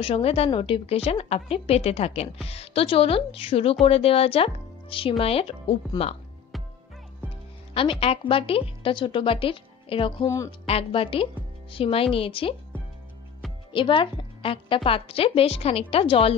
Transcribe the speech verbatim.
সঙ্গে তার নোটিফিকেশন আপনি পেতে থাকেন। তো চলুন শুরু করে দেওয়া যাক সিমাইয়ের উপমা। আমি এক বাটি, একটা ছোট বাটির এরকম এক বাটি সিমাই নিয়েছি। এবার একটা পাত্রে বেশ খানিকটা জল